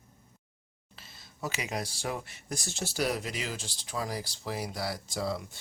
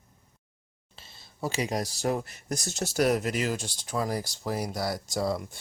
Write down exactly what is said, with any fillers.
Okay guys, so this is just a video just trying to explain that um,